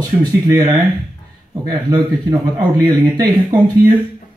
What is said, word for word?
Als gymnastiekleraar. Ook erg leuk dat je nog wat oud-leerlingen tegenkomt hier.